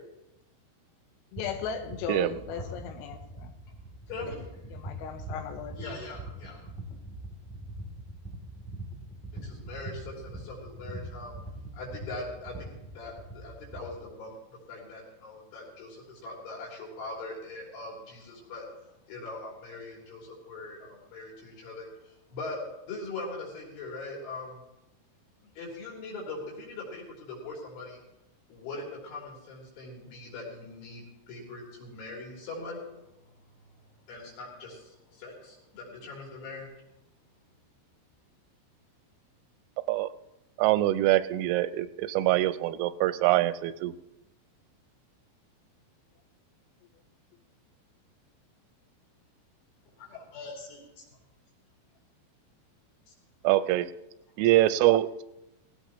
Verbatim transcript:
Yes, let Joey, yeah. let's let him answer. Your mic, I'm sorry, my lord. Yeah, yeah, yeah. This is marriage, sex and the subject of marriage. Um, I think that, I think that, I think that was about the fact that, you know, that Joseph is not the actual father of Jesus, but, you know, Mary and Joseph were uh, married to each other. But this is what I'm gonna say here, right? Um, if you need a, if you need a paper to divorce somebody, wouldn't the common sense thing be that you need paper to marry somebody? And it's not just sex that determines the marriage? Uh, I don't know if you're asking me that. If, if somebody else wants to go first, I'll answer it too. Okay. Yeah, so